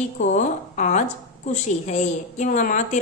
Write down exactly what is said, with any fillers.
को आज खुशी है. இவங்க மாத்தி